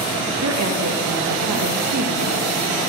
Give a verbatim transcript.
Your airplane